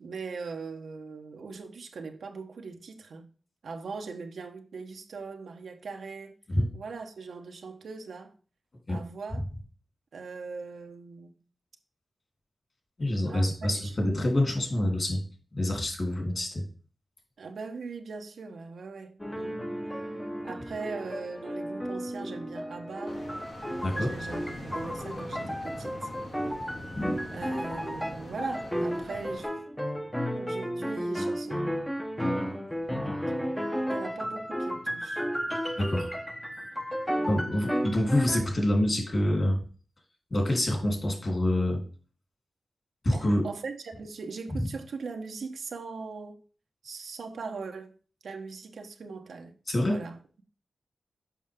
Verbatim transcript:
Mais euh, aujourd'hui, je connais pas beaucoup les titres, hein. Avant, j'aimais bien Whitney Houston, Mariah Carey, Mhm. voilà, ce genre de chanteuse-là, Ok. à voix. Euh, Oui, je- elles, elles Après, se font des très bonnes chansons, elles aussi, les artistes que vous venez de citer. ah bah oui, oui, bien sûr, ouais, ouais. Ouais. Mm. Après, euh, dans les groupes anciens, j'aime bien ABBA. D'accord. J'ai- j'ai- J'adorais ça quand j'étais petite. Euh, voilà. Après, je- aujourd'hui, les chansons, il n'y en a pas beaucoup qui me touchent. D'accord. Donc vous, donc vous, vous écoutez de la musique euh, dans quelles circonstances pour, euh, pour que... En fait, j'ai- j'écoute surtout de la musique sans, sans parole, de la musique instrumentale. C'est vrai? Voilà.